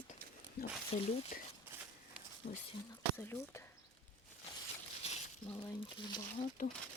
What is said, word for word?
Абсолют. Ось він абсолют. Маленький багато.